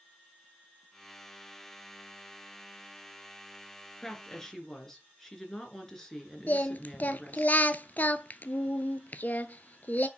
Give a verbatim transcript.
Cracked as she was, she did not want to see an innocent man arrested.